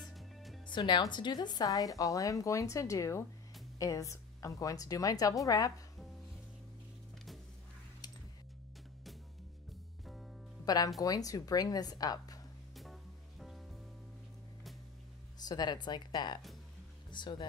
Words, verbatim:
So now to do the side, all I am going to do is I'm going to do my double wrap, but I'm going to bring this up so that it's like that, so that